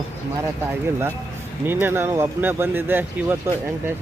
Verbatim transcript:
ಮಾರಾಟ ಆಗಿಲ್ಲ. ನಿನ್ನೆ ನಾನು ಒಬ್ಬನೇ ಬಂದಿದ್ದೆ, ಇವತ್ತು ವೆಂಕಟೇಶ್